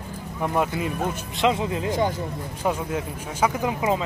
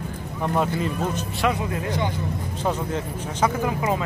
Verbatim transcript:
Ma maquinile, vou puxar o direito. Puxar o direito, puxar o direito.